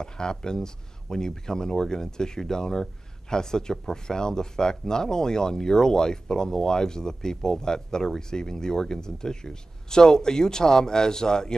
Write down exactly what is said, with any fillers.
what happens when you become an organ and tissue donor has such a profound effect, not only on your life, but on the lives of the people that, that are receiving the organs and tissues. So you, Tom, as uh, you